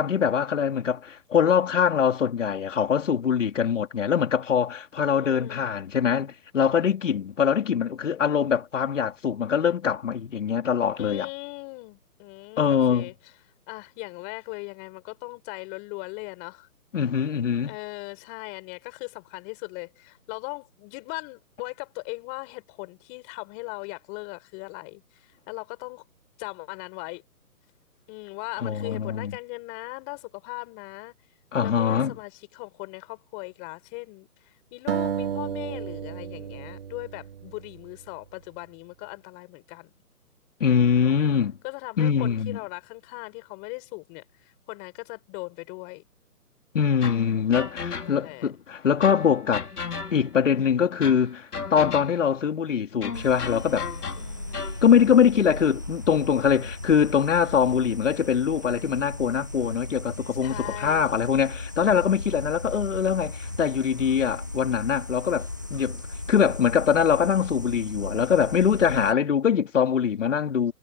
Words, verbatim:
ที่แบบว่าเขาเลยเหมือนกับคนรอบข้างเราส่วนใหญ่อะเขาก็สูบบุหรี่กันหมดไงแล้วเหมือนกับพอพอเราเดินผ่านใช่ไหมเราก็ได้กลิ่นพอเราได้กลิ่นมันคืออารมณ์แบบความอยากสูบมันก็เริ่มกลับมาอีกอย่างเงี้ยตลอดอืเลยอ่ะมอืมเโอเคอออ่ะอย่างแรกเลยยังไงมันก็ต้องใจล้วนๆเลยอะเนาะ อือหืออือหือเออใช่อันเนี้ยก็คือสำคัญที่สุดเลยเราต้องยึดมั่นไว้กับตัวเองว่าเหตุผลที่ทำให้เราอยากเลิกอะคืออะไรแล้วเราก็ต้องจำอันนั้นไว้อืมว่าอ๋มันคือเหตุผลด้านอการเงินนะด้านสุขภาพนะอ่าฮะแล้วก็สมาชิกของคนในครอบครัวอีกล่ะเช่นมีลูกมีพ่อแม่หรืออะไรอย่างเงี้ยด้วยแบบบุหรี่มือสองปัจจุบันนี้มันก็อันตรายเหมือนกันอืมก็จะทำอืให้คมนที่เรารักข้างๆที่เขาไม่ได้สูบเนี่ยคนนั้นก็จะโดนไปด้วยอืมแล้วแล้วนั่นแหละแล้วก็บวกกับอีกประเด็นหนึ่งก็คือตอนตอนที่เราซื้อบุหรี่สูบใช่ป่ะเราก็แบบก็ไม่ได้ก็ไม่ได้คิดอะไรคือตรงตรงอะไรคือตรงหน้าซองบุหรี่มันก็จะเป็นรูปอะไรที่มันน่ากลัวน่ากลัวเนาะเกี่ยวกับสุขภาพใช่สุขภาพอะไรพวกเนี้ยตอนแรกเราก็ไม่คิดอะไรนะแล้วก็เออเออแล้วไงแต่อยู่ดีๆอ่ะวันนั้นน่ะเราก็แบบหยิบคือแบบเหมือนกับตอนนั้นเราก็นั่งสูบบุหรี่อยู่อะแล้วก็แบบไม่รู้จะหาอะไรดูก็หยิบซองบุหรี่มานั่งดู